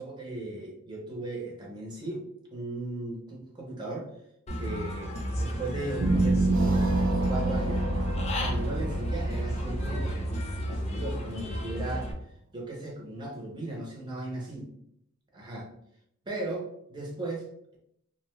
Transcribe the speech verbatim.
eh, yo tuve eh, también sí un, un computador que después de unos cuatro años, cuando yo lo encendía era siempre fastidioso, como que tuviera, yo qué sé, como una turbina, no sé, una vaina así. Ajá. Pero después